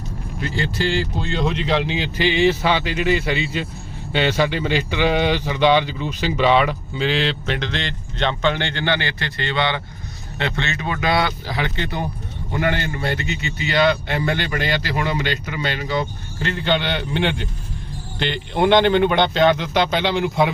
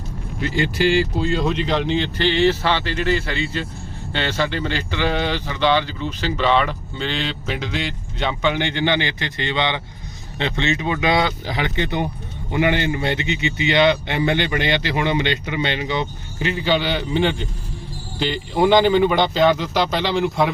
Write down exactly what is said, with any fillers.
ਵੀ ਇੱਥੇ ਕੋਈ ਇਹੋ ਜਿਹੀ ਗੱਲ ਨਹੀਂ। ਇੱਥੇ ਇਸ ਥਾਂ 'ਤੇ ਜਿਹੜੇ ਸਰੀ 'ਚ ਸਾਡੇ ਮਨਿਸਟਰ ਸਰਦਾਰ ਜਗਰੂਪ ਸਿੰਘ ਬਰਾੜ ਮੇਰੇ ਪਿੰਡ ਦੇ ਜੰਪਲ ਨੇ, ਜਿਨ੍ਹਾਂ ਨੇ ਇੱਥੇ ਛੇ ਵਾਰ ਫਰੀਦਕੋਟ ਹਲਕੇ ਤੋਂ ਉਹਨਾਂ ਨੇ ਨੁਮਾਇੰਦਗੀ ਕੀਤੀ ਆ, ਐਮ ਐਲ ਏ ਬਣੇ ਆ ਅਤੇ ਹੁਣ ਮਨਿਸਟਰ ਮੈਨਿੰਗ ਆਫ ਕ੍ਰਿਟੀਕਲ ਮਿਨਰਜ਼। ਅਤੇ ਉਹਨਾਂ ਨੇ ਮੈਨੂੰ ਬੜਾ ਪਿਆਰ ਦਿੱਤਾ। ਪਹਿਲਾਂ ਮੈਨੂੰ ਫਰਵਰੀ